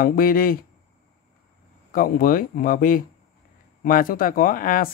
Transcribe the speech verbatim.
bằng bê đê cộng với em bê, mà chúng ta có a xê